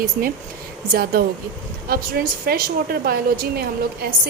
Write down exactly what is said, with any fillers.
इसमें ज़्यादा होगी। अब स्टूडेंट्स फ्रेश वाटर बायोलॉजी में हम लोग ऐसे